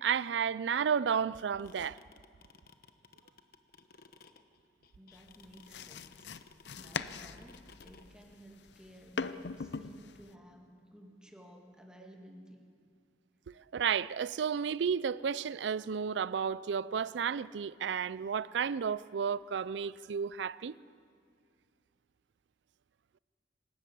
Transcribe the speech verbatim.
I had narrowed down from there. That makes sense. That's why American healthcare seem to have good job availability. Right. So maybe the question is more about your personality and what kind of work uh, makes you happy.